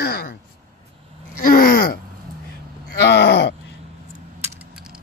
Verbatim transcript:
Uh, uh, uh.